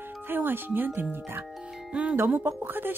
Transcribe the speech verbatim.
사용하시면 됩니다. 음, 너무 뻑뻑하다